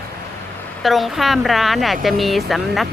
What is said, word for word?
ตรงข้ามร้านน่ะจะมีสำนัก